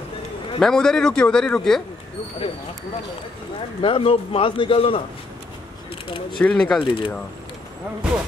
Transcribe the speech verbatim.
Ma'am उधर ही रुकिए, उधर ही रुकिए। मैम नो मास्क निकाल दो ना, शील्ड निकाल दीजिए। हाँ